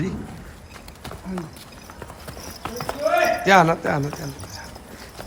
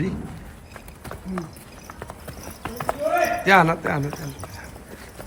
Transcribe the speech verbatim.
ਧਿਆਨ ਨਾਲ ਧਿਆਨ ਨਾਲ ਧਿਆਨ